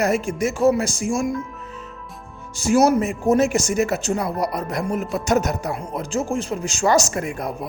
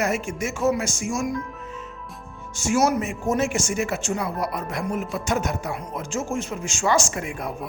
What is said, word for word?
है कि देखो मैं सियोन सियोन में कोने के सिरे का चुना हुआ और बहुमूल्य पत्थर धरता हूँ, और जो कोई उस पर विश्वास करेगा वह